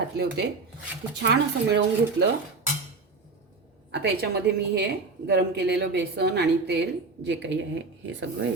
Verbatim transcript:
घातले होते ते छान असं मिळवून घेतलं. आता याच्यामध्ये मी हे गरम केलेलं बेसन आणि तेल जे काही आहे हे सगळं